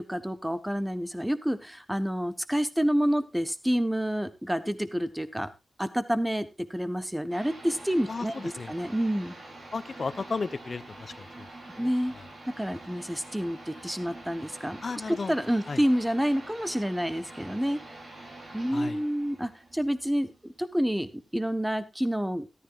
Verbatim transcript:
かどうかわからないんですが、よくあの、使い捨てのものってスティームが出てくるというか、温めてくれますよね。あれってスティームじゃああ、ないそうですね。ですかね？うん。あ、結構温めてくれると確かにそうですよね。ね、はい。だからごめんなさい、スティームって言ってしまったんですが、もああ、しなるほど。かしたら、うん、スはい。ティームじゃないのかもしれないですけどね。うーはい。ん、あ、じゃ別に特にいろんな機能